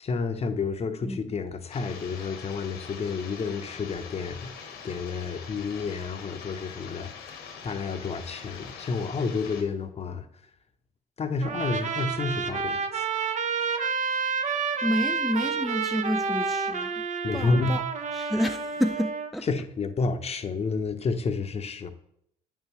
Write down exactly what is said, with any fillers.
像像比如说出去点个菜，比如说在外面随便一个人吃点点点个意面啊，或者说是什么的，大概要多少钱？像我澳洲这边的话，大概是二二三十刀的样子。没没什么机会出去吃，不好不好吃。确实也不好吃，那那这确实是实话。